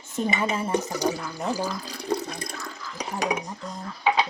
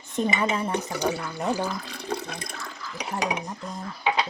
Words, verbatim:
singhala na sa bowl ng melon. Ihalo na natin.